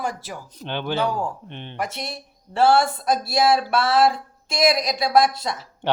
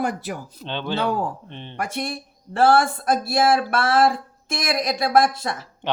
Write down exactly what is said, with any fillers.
સમજો નવો પછી દસ અગિયાર બાર તેર એટલે બાદશાહ